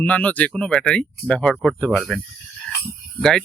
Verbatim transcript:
অন্যান্য যে কোনো ব্যাটারি ব্যবহার করতে পারবেন। গাড়ি